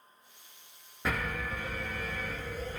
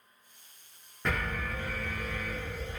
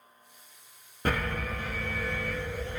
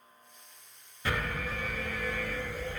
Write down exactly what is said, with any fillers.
(no speech)